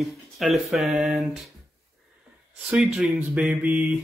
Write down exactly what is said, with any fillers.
Elephant. Sweet dreams, baby.